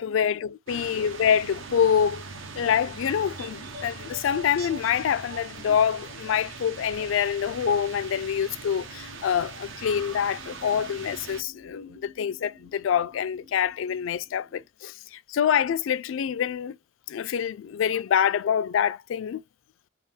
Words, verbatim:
where to pee, where to poop. Like, you know, uh, sometimes it might happen that the dog might poop anywhere in the home, and then we used to uh, clean that, all the messes, uh, the things that the dog and the cat even messed up with. So I just literally even feel very bad about that thing.